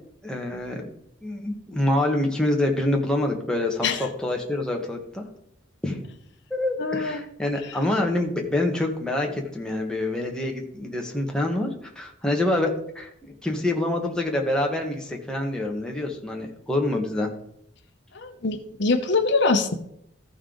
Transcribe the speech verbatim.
Ee, Malum ikimiz de birini bulamadık, böyle sap sap dolaşıyoruz ortalıkta. Ha, Yani ama benim benim çok merak ettim, yani bir Venedik'e gid- gidesim falan var. Hani acaba be- kimseyi bulamadığımıza göre beraber mi gitsek falan diyorum. Ne diyorsun? Hani olur mu bizden? yapılabilir aslında.